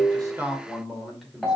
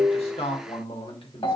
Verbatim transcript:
to stop one moment to consider.